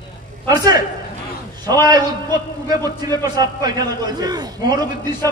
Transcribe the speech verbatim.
পারছে? সবাই উদ্ভট পুবে পশ্চিমে প্রসাব পায়খানা করেছে। মহরবুদ্দিন